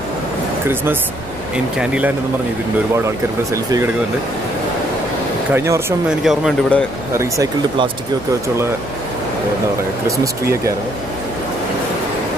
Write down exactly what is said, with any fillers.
Christmas in കാൻഡിലാൻഡ് എന്ന് പറഞ്ഞിട്ടുണ്ട്. ഒരുപാട് ആൾക്കാർ ഇവിടെ സെൽഫി ഒക്കെ എടുക്കുന്നുണ്ട്. കഴിഞ്ഞ വർഷം എനിക്ക് ഓർമ്മയുണ്ട് ഇവിടെ റീസൈക്കിൾഡ് പ്ലാസ്റ്റിക് ഒക്കെ വെച്ചുള്ള എന്താ പറയുക ക്രിസ്മസ് ട്രീ ഒക്കെ ആയിരുന്നു.